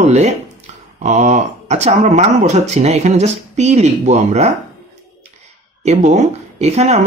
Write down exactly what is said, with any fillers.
করলে আচ্ছা আমরা মান বসাচ্ছি না, এখানে জাস্ট পি লিখবো আমরা, এবং এখানে